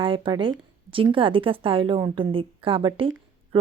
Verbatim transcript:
సహాయపడే జింక్ అధిక స్థాయిలో ఉంటుంది కాబట్టి